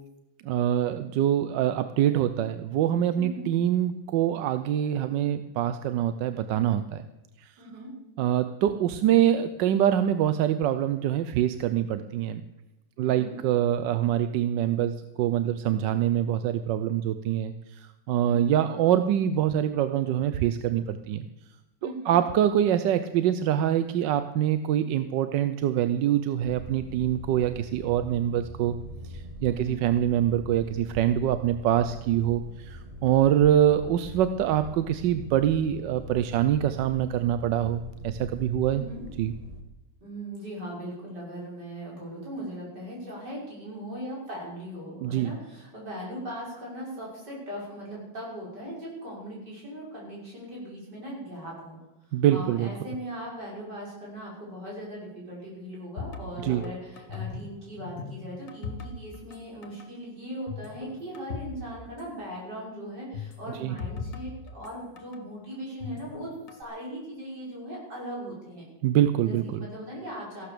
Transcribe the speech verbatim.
अ, जो अ, अपडेट होता है वो हमें अपनी हुँ, हुँ। टीम को आगे हमें पास करना होता है, बताना होता है। हुँ, हुँ। अ, तो उसमें कई बार हमें बहुत सारी प्रॉब्लम जो है फेस करनी पड़ती हैं। हुँ, हुँ। लाइक अ, हमारी टीम मेंबर्स को मतलब समझाने में बहुत सारी प्रॉब्लम्स होती हैं, अ, हुँ, या और भी बहुत सारी प्रॉब्लम जो हमें फेस करनी पड़ती हैं। तो हुँ, हुँ। आपका कोई ऐसा एक्सपीरियंस रहा है कि आपने कोई इम्पोर्टेंट जो वैल्यू जो है अपनी टीम को या किसी और मेंबर्स को या किसी फैमिली मेंबर को या किसी फ्रेंड को आपने पास की हो और उस वक़्त आपको किसी बड़ी अ, परेशानी का सामना करना पड़ा हो, ऐसा कभी हुआ है? हुँ, हुँ। जी। उम, जी हाँ, बिल्कुल अगर मैं बोलूँ तो मुझे लगता है चाहे टीम हो या फैमिली हो, है जी, ना? वैल्यू पास करना सबसे टफ मतलब तब होता है जब कम्युनिकेशन और कनेक्शन के बीच में ना गैप हो। अ, बिल्कुल, ऐसे बिल्कुल। में आप वैल्यू पास करना आपको बहुत ज़्यादा डिफ़िकल्टी फ़ील होगा और जी, अगर अ, टीम की बात की जाए तो टीम की केस में मुश्किल ये होता है कि हर इंसान का ना बैकग्राउंड जो है और जी, माइंडसेट और जो मोटिवेशन है ना वो सारी ही चीज़ें ये जो है अलग होते हैं। बिल्कुल, जैसे कि बिल्कुल। मतलब होता है ना कि आप चाहते